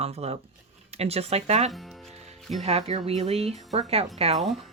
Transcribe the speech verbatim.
envelope. And just like that, you have your Wheelie Workout Gal